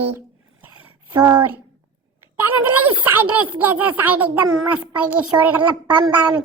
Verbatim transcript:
Four त्यानंतर लगेच side rest घ्यायचा. साईड एकदम मस्त पैकी शोल्डरला पंप